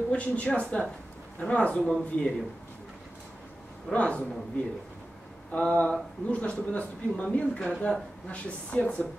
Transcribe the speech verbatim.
Очень часто разумом верим. Разумом верим. А нужно, чтобы наступил момент, когда наше сердце